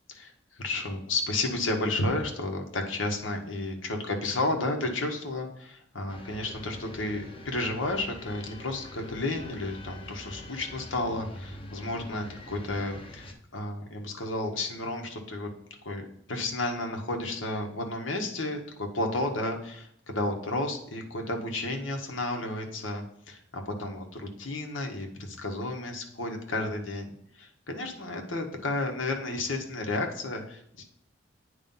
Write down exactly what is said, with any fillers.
Хорошо. Спасибо тебе большое, что так честно и четко описала, да, это чувство. А, Конечно, то, что ты переживаешь, это не просто какая-то лень или там то, что скучно стало. Возможно, это какой-то, а, я бы сказал, синдром, что ты вот такой профессионально находишься в одном месте, такое плато, да, когда вот рост и какое-то обучение останавливается, а потом вот рутина и предсказуемость входит каждый день. Конечно, это такая, наверное, естественная реакция.